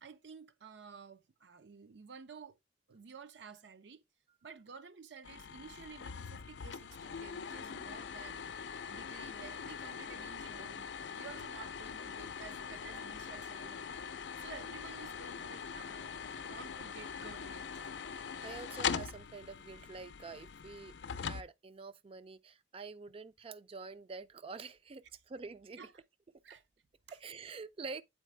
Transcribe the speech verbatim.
I think uh, uh, e- even though we also have salary, but government salaries initially will be fifty crores each year, which is more than degree where we completed engineering. We also not going to get as better initial salary. So everyone is going to uh, want to get government job. I also have some kind of guilt like uh, if we had enough money, I wouldn't have joined that college for engineering. Like